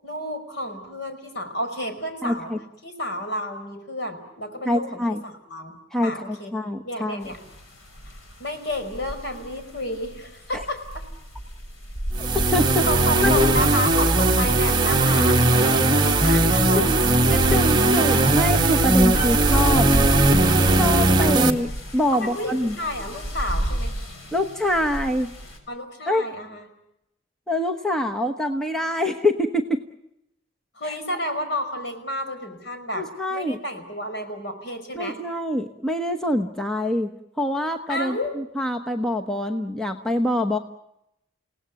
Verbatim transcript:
ลูกของเพื่อนพี่สาว โอเค เพื่อนสาว ใช่ ๆ พี่สาวเรามีเพื่อน แล้วก็เใปช็นลูกของ่ พี่สาวเรา ๆ ใชอา โอเค ่ ๆ เๆ ใช่ นี่ย ๆ ๆ ไม่เก่งเรื่อง Family Tree ก็ขอบคุณนะคะ ขอบคุณ ไมค์ แม็กซ์ นะคะ คิดถึง คิดถึง ไม่ คือประเด็นคือชอบ ชอบไปบ่อ บอล ลูกชายเหรอ ลูกสาวใช่ไหม? ลูกชาย อ๋อ ลูกชเาอ๊ย ย อะฮะ เออ ลูกสาวจำไม่ได้ เฮ้ย แสดงว่าน้องเขาเล็กมากจนถึงขั้นแบไม่บใช่ ไม่ได้แต่งตัวอะไรบ่งบอกเพศใช่ไไหม? ม่ใช่ ไม่ได้สนใจ เพราะว่าปรอะ้เด็นาว! คือพาไปบ่อบอล อยากไปบ่อบอล